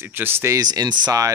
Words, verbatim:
It just stays inside